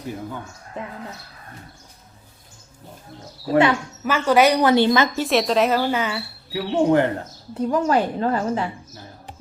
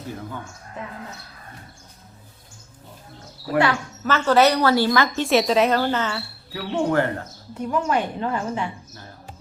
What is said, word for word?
สี่ห้องจ้าคุณตามากตัวใดวันนี้มากพิเศษตัวใดคะคุณตาที่ว่องไวล่ะที่ว่องไวเนาะค่ะคุณตา